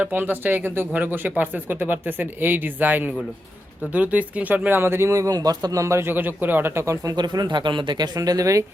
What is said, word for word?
পঞ্চাশ টাকায় কিন্তু ঘরে বসে পারচেস করতে পারতেছেন এই ডিজাইনগুলো। তো দ্রুত স্ক্রিনশট মেরে আমাদের ইমো এবং হোয়াটসঅ্যাপ নাম্বারে যোগাযোগ করে অর্ডারটা কনফার্ম করে ফেলুন। ঢাকার মধ্যে ক্যাশ অন ডেলিভারি।